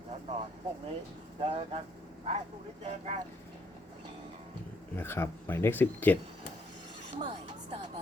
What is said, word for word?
แล้วต่อพรุ่งนี้เจอกันไปพรุ่งนี้เจอกันนะครับหมายเลขสิบเจ็ด